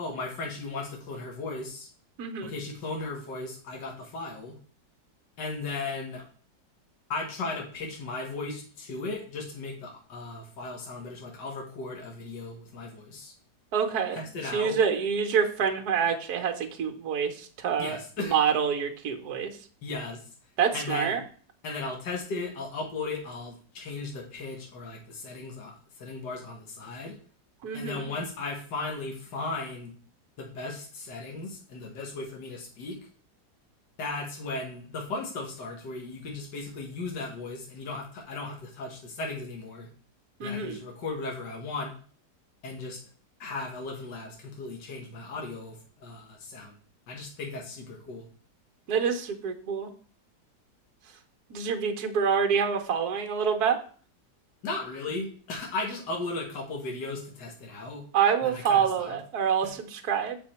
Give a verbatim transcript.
oh, my friend, she wants to clone her voice. Mm-hmm. Okay, she cloned her voice. I got the file. And then I try to pitch my voice to it just to make the uh, file sound better. So, like, I'll record a video with my voice. Okay. Test it so out. You use, a, you use your friend who actually has a cute voice to yes. model your cute voice. Yes. That's and smart. Then, and then I'll test it. I'll upload it. I'll change the pitch or, like, the settings, uh, setting bars on the side. Mm-hmm. And then once I finally find the best settings and the best way for me to speak, that's when the fun stuff starts, where you can just basically use that voice, and you don't have to, I don't have to touch the settings anymore. Mm-hmm. I can just record whatever I want, and just have Eleven Labs completely change my audio uh, sound. I just think that's super cool. That is super cool. Does your VTuber already have a following a little bit? Not really. I just uploaded a couple videos to test it out. I will follow it, or I'll subscribe.